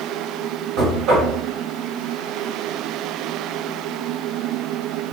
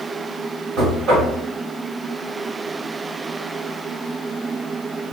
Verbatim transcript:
(no speech)